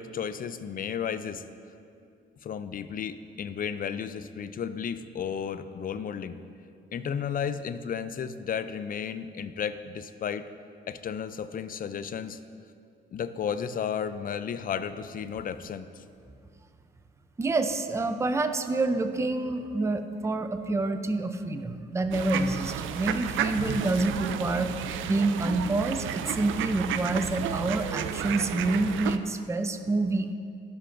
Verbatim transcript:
choices may arise from deeply ingrained values, spiritual belief, or role modeling. Internalized influences that remain intact despite external suffering suggestions the causes are merely harder to see, not absent. Yes, uh, perhaps we are looking uh, for a purity of freedom that never existed. Maybe free will doesn't require being uncaused, it simply requires that our actions meaningfully express who we